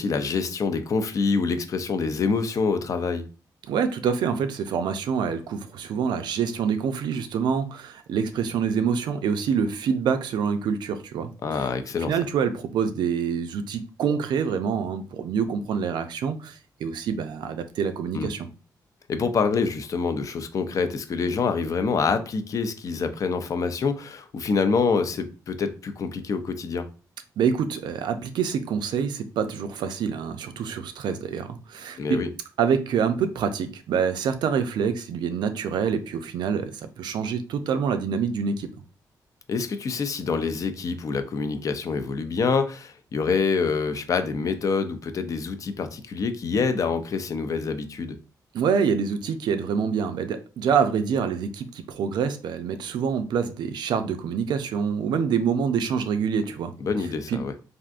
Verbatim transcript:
la gestion des conflits ou l'expression des émotions au travail. Ouais, tout à fait. En fait, ces formations, elles couvrent souvent la gestion des conflits, justement, l'expression des émotions et aussi le feedback selon la culture, tu vois. Ah, Au excellent final, ça. tu vois, elles proposent des outils concrets, vraiment, hein, pour mieux comprendre les réactions et aussi bah, adapter la Hmm. communication. Et pour parler justement de choses concrètes, est-ce que les gens arrivent vraiment à appliquer ce qu'ils apprennent en formation ou finalement euh, c'est peut-être plus compliqué au quotidien? Bah écoute, euh, appliquer ces conseils, c'est pas toujours facile, hein, surtout sur le stress d'ailleurs, hein. Mais Mais oui. avec euh, un peu de pratique, bah, certains réflexes, ils deviennent naturels et puis au final, ça peut changer totalement la dynamique d'une équipe. Est-ce que tu sais si dans les équipes où la communication évolue bien, il y aurait, euh, je sais pas, des méthodes ou peut-être des outils particuliers qui aident à ancrer ces nouvelles habitudes? Ouais, il y a des outils qui aident vraiment bien. Bah, dé- déjà, à vrai dire, les équipes qui progressent, bah, elles mettent souvent en place des chartes de communication ou même des moments d'échange réguliers, tu vois. Bonne idée ça, Puis, ouais.